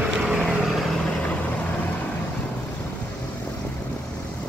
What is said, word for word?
(no speech)